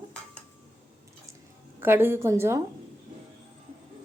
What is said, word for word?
கடுகு கொஞ்சம்,